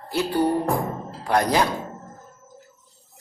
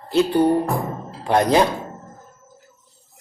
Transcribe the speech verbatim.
itu banyak